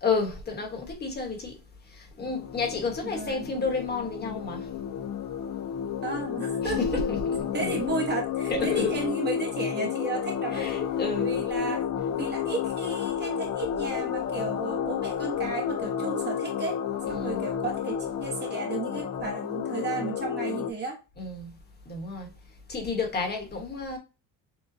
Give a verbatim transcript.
Ừ, tụi nó cũng thích đi chơi với chị. Nhà chị còn suốt ngày xem phim Doraemon với nhau mà. À. Thế thì vui thật. Thế thì em nghĩ mấy đứa trẻ nhà chị thích lắm. Ừ. Vì là vì là ít khi em thấy ít nhà mà kiểu bố mẹ con cái mà kiểu chung sở thích ấy, xong rồi kiểu có thể chia sẻ được những cái khoảng thời gian trong ngày như thế á. Ừ, đúng rồi. Chị thì được cái này cũng